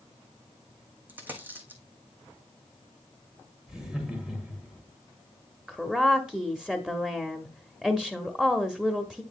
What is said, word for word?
"Crocky," said the lamb, and showed all his little teeth.